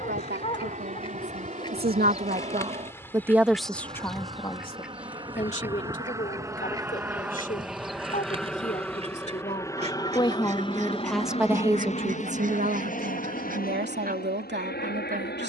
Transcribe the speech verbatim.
Right back. Okay, this is not the right block. But the other sister tried and put on the slip. Then she went into the room and got a football shoe already here, which was too large. Way home, they had to pass by the hazel tree that Cinderella had planted, and there sat a little dove on the branch,